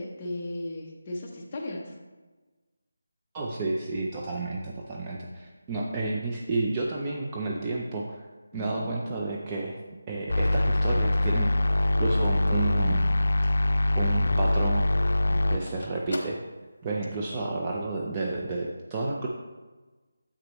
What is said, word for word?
de, de esas historias. Oh, sí, sí, totalmente, totalmente. No, eh, y y yo también con el tiempo me he dado cuenta de que eh, estas historias tienen incluso un, un patrón que se repite, ¿ves? Incluso a lo largo de, de- de toda la